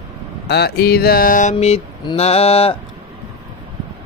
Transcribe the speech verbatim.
أإذا متنا